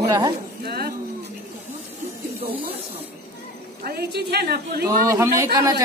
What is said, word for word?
पूरा है। और ये चीज है ना पूरी, तो हमें एक करना चाहिए।